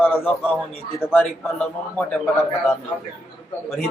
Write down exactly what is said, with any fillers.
जो पाहुणे तिथं बारीक पडला म्हणून मोठ्या पटापट आणलं पण